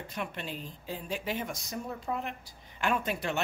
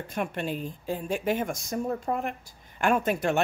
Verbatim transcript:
company, and they, they have a similar product. I don't think they're like